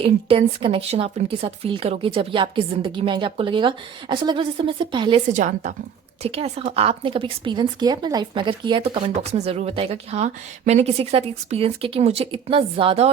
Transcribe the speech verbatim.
Intense connection आप इनके साथ फील करोगे जब ये आपकी ज़िंदगी में आएंगे। आपको लगेगा, ऐसा लग रहा है जैसे मैं इसे पहले से जानता हूँ। ठीक है, ऐसा आपने कभी एक्सपीरियंस किया है अपने लाइफ में? अगर किया है तो कमेंट बॉक्स में ज़रूर बताएगा कि हाँ मैंने किसी के साथ एक्सपीरियंस किया कि मुझे इतना ज़्यादा